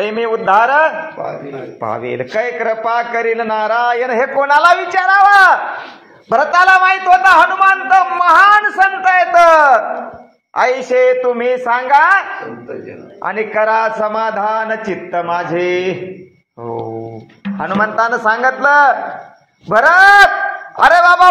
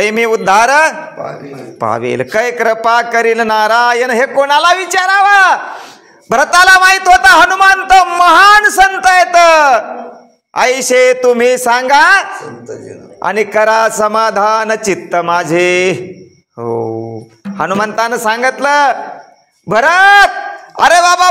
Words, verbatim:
में उद्धार पावेल. काय कृपा करील नारायण हे कोणाला विचारावा. भरताला माहित होता हनुमंत महान संत आहेत. ऐशे तुम्ही सांगा आणि करा समाधान चित्त माझे. हो हनुमंतानं सांगितलं भरत अरे बाबा